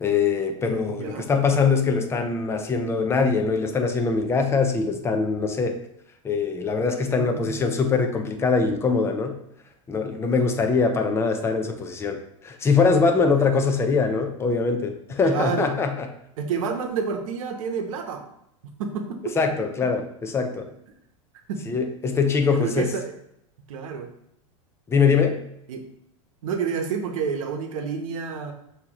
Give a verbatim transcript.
Eh, pero lo que está pasando es que lo están haciendo nadie, ¿no? Y le están haciendo migajas y le están, no sé, eh, la verdad es que está en una posición súper complicada y incómoda, ¿no? ¿no? No me gustaría para nada estar en su posición. Si fueras Batman, otra cosa sería, ¿no? Obviamente. Claro. Es que Batman de partida tiene plata. Exacto, claro, exacto. Sí, este chico pues es... Claro. Dime, dime. Y no quería decir porque la única línea